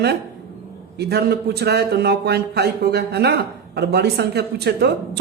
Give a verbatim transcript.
में इधर में पूछ रहा है तो नौ पॉइंट फाइव होगा, है ना। और बड़ी संख्या पूछे तो